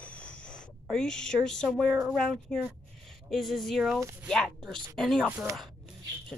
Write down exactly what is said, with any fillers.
Are you sure somewhere around here is a zero? Yeah, there's any opera.